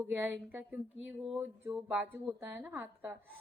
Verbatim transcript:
हो गया है इनका, क्योंकि वो जो बाजू होता है ना हाथ का